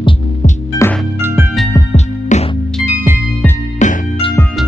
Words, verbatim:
(no speech)